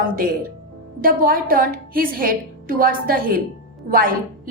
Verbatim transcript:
there. The boy turned his head towards the hill, while